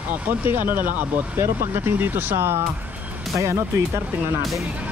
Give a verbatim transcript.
uh, konting ano na lang abot. Pero pagdating dito sa kay ano Twitter, tingnan natin.